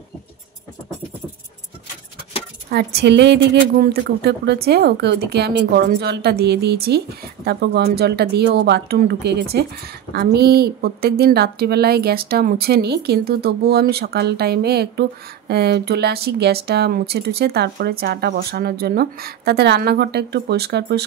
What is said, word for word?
আর ছেলে এদিকে ঘুম থেকে উঠে পড়েছে, ওকে ওদিকে আমি গরম জলটা দিয়ে দিয়েছি। তারপর গরম জলটা দিয়ে ও বাথরুম ঢুকে গেছে। আমি প্রত্যেক দিন রাত্রিবেলায় গ্যাসটা মুছে নিই, কিন্তু তবুও আমি সকাল টাইমে একটু চলে আসি গ্যাসটা মুছে টুছে তারপরে চাটা বসানোর জন্য, তাতে রান্নাঘরটা একটু পরিষ্কার পরিষ্কার